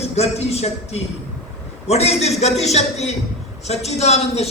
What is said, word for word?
Gati Shakti. What is this Gati Shakti? Satchidananda